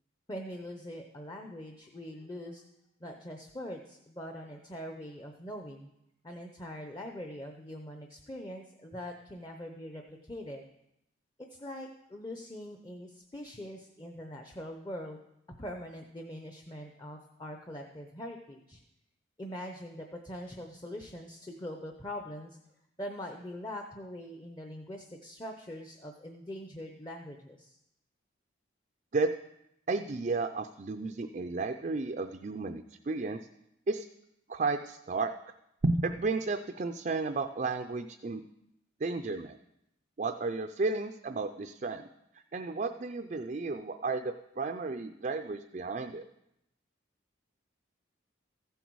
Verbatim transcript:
When we lose a, a language, we lose not just words, but an entire way of knowing, an entire library of human experience that can never be replicated. It's like losing a species in the natural world, a permanent diminishment of our collective heritage. Imagine the potential solutions to global problems that might be locked away in the linguistic structures of endangered languages. That idea of losing a library of human experience is quite stark. It brings up the concern about language endangerment. What are your feelings about this trend? And what do you believe are the primary drivers behind it?